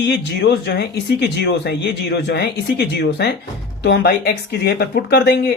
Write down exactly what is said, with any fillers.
ये जीरोस जो हैं इसी के जीरोस हैं, ये जीरो जो हैं इसी के जीरोस हैं, तो हम भाई x की जगह पर पुट कर देंगे।